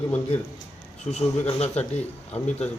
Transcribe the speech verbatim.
मंदिर सुशोभीकरणासाठी आम्ही